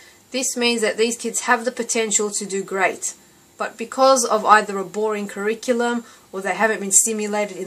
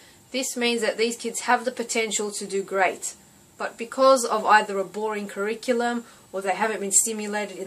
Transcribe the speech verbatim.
This means that these kids have the potential to do great, but because of either a boring curriculum or they haven't been stimulated in